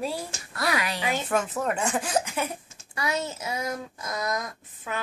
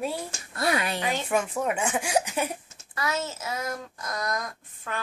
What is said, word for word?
Me? I am from Florida. I am uh, from